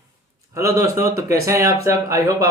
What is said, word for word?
Hello दोस्तों, तो कैसे हैं आप सब। I hope